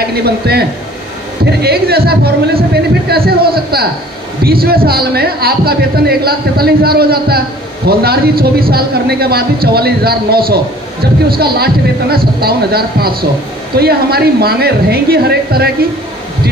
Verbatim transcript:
के लिए बनते हैं। फिर एक जैसा फॉर्मूले से बेनिफिट कैसे हो सकता है? बीसवें साल में आपका वेतन एक लाख तैंतालीस हज़ार हो जाता है, हौलदार जी चौबीस साल करने के बाद भी चौवालीस हज़ार नौ सौ, जबकि उसका लास्ट वेतन है सत्तावन हज़ार पाँच सौ। तो ये हमारी मांगे रहेंगी हर एक तरह की।